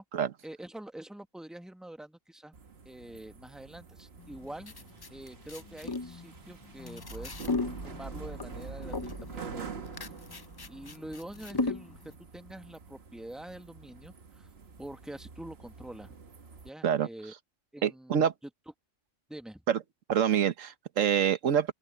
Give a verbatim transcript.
claro. eh, eso, eso lo podrías ir madurando quizás eh, más adelante. Igual, eh, creo que hay sitios que puedes tomarlo de manera gratuita, pero y lo idóneo es que, que tú tengas la propiedad del dominio, porque así tú lo controlas. ¿Ya? Claro. Eh, en eh, una... YouTube, dime. Per- perdón, Miguel. Eh, una